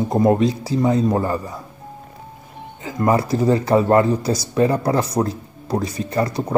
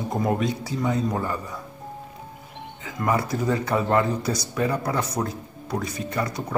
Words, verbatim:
como víctima inmolada. El mártir del Calvario te espera para purificar tu corazón